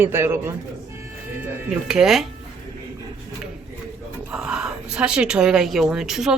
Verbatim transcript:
여러분 이렇게. 와, 사실 저희가 이게 오늘 추석